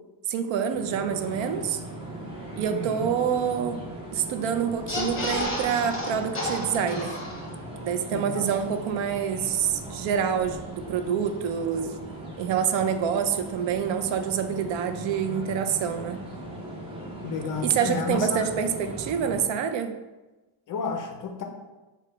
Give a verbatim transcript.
cinco anos já, mais ou menos. E eu tô estudando um pouquinho para ir para Product Design. Daí você tem uma visão um pouco mais geral do produto, em relação ao negócio também, não só de usabilidade e interação, né? Legal. E você acha que tem bastante perspectiva nessa área? Eu acho, total.